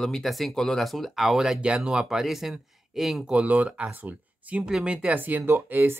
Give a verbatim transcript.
palomitas en color azul ahora ya no aparecen en color azul. Simplemente haciendo ese